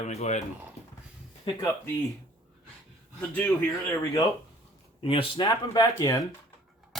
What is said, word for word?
I'm going to go ahead and pick up the, the dew here. There we go. You're going to snap them back in.